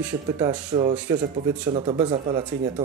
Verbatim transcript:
Jeśli się pytasz o świeże powietrze, no to bezapelacyjnie to